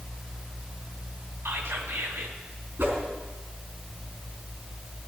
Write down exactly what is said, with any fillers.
I command it.